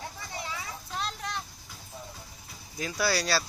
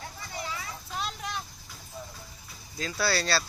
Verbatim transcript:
దీంతో ఏం చేస్తారు?